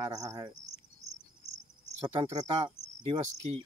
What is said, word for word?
आ रहा है। स्वतंत्रता दिवस की